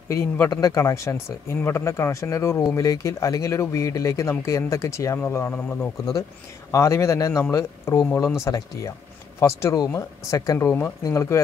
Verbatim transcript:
ഒരു ഇൻവെർട്ടറിൻ്റെ connections ഇൻവെർട്ടറിൻ്റെ connection ഒരു റൂമിലേക്ക് അല്ലെങ്കിൽ ഒരു വീട്ടിലേക്ക് നമുക്ക് എന്തൊക്കെ ചെയ്യാം എന്നുള്ളതാണ് നമ്മൾ നോക്കുന്നത്. ആദ്യമേ തന്നെ നമ്മൾ റൂമുകളൊന്ന് സെലക്ട് ചെയ്യാം. ഫസ്റ്റ് റൂം, സെക്കൻഡ് റൂം നിങ്ങൾക്ക്